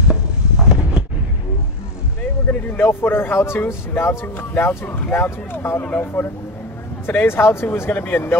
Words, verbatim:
Today we're gonna do no footer how-tos, now to, now to, now to, how to no footer. Today's how-to is gonna be a no